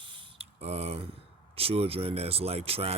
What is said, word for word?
uh, children that's like try